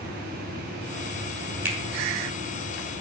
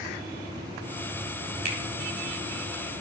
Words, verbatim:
(no speech)